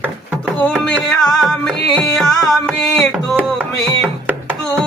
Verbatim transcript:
তুমি আমি আমি তুমি